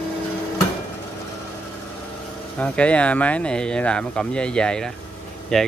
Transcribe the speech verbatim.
Đó, cái máy này làm cộng dây dày ra.